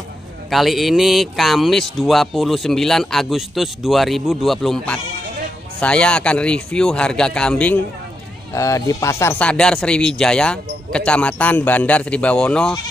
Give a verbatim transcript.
Kali ini Kamis dua puluh sembilan Agustus dua ribu dua puluh empat. Saya akan review harga kambing eh, di Pasar Sadar Sriwijaya, Kecamatan Bandar Sri Bawono,